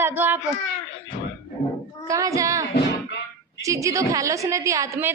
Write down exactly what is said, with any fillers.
दो आप कहाँ जा चीजी तो खेलो से नहीं आत्मे